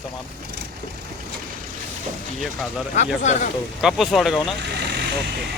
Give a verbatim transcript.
एक हजार एक कापूस वाडगाव ना. ओके.